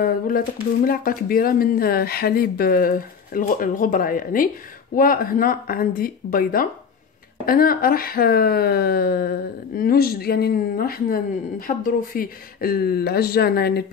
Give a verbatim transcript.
ولا تقدروا ملعقه كبيره من حليب الغبره يعني. وهنا عندي بيضه. انا راح نوجد يعني راح نحضروا في العجانه يعني